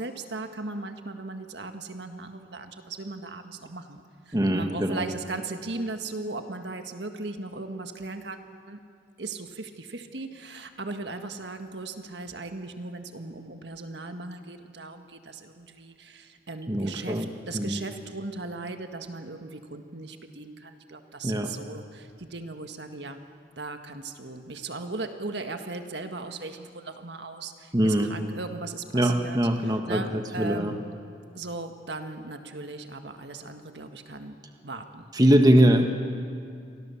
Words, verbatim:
Selbst da kann man manchmal, wenn man jetzt abends jemanden anruft oder anschaut, was will man da abends noch machen? Mhm, man braucht genau. vielleicht das ganze Team dazu, ob man da jetzt wirklich noch irgendwas klären kann, ist so fifty fifty. Aber ich würde einfach sagen, größtenteils eigentlich nur, wenn es um, um, um Personalmangel geht und darum geht, dass irgendwie ähm, ja, Geschäft, das mhm. Geschäft darunter leidet, dass man irgendwie Kunden nicht bedienen kann. Ich glaube, das ja. sind so die Dinge, wo ich sage, ja, da kannst du mich zu anrufen. Oder, oder er fällt selber aus welchem Grund auch immer aus, mhm. ist krank, irgendwas ist passiert. Ja, ja genau, Krankheitsfälle. Ähm, so, dann natürlich, aber alles andere, glaube ich, kann warten. Viele Dinge